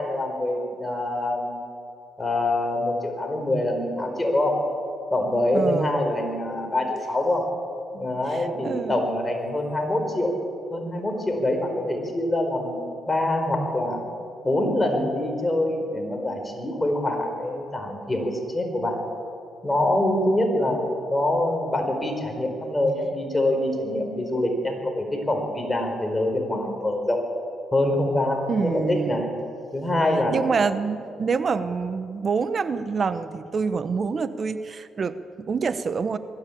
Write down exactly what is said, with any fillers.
là mười uh, một triệu tám nhân mười là mười tám triệu đúng không, cộng với nhân ừ. hai là thành uh, ba triệu sáu đúng không. Đấy, thì ừ. tổng là thành hơn hai mươi mốt triệu. Hơn hai mươi mốt triệu đấy bạn có thể chia ra làm ba hoặc là bốn lần đi chơi để nó giải trí khuây khỏa, cái giảm thiểu cái stress của bạn. Nó thứ nhất là nó bạn được đi trải nghiệm khắp nơi nhé, đi chơi, đi trải nghiệm, đi du lịch nhé, có phải thích không, visa thế giới bên ngoài mở rộng hơn không gian, ừ. rất là thích này. Thứ hai là nhưng mà nếu mà bốn năm lần thì tôi vẫn muốn là tôi được uống trà sữa một